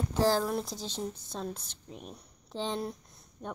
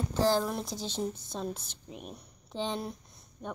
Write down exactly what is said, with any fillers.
the limited edition sunscreen. Then